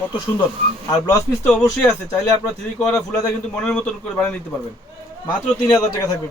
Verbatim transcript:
কত সুন্দর। আর blouse piece তো অবশ্যই আছে, চাইলে আপনার থ্রি কোয়ার্টার ফুল হাতা কিন্তু মনের মতন করে বানিয়ে নিতে পারবেন। মাত্র তিন হাজার টাকা থাকবে।